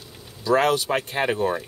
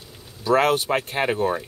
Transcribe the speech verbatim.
Browse by category.